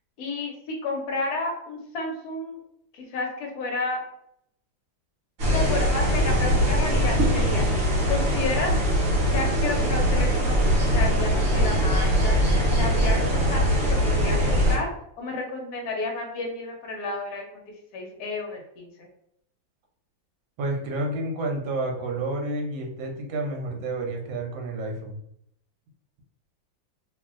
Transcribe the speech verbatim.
Y si comprara un Samsung, quizás que fuera, no, bueno, más bien la pregunta en realidad sería, ¿consideras, ya que los, los teléfonos darían de la nada, darían un Samsung que podrían comprar? ¿O me recomendaría más bien irme por el lado del iPhone dieciséis e o del quince? Pues creo que en cuanto a colores y estética, mejor te deberías quedar con el iPhone.